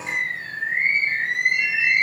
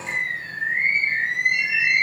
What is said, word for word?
(no speech)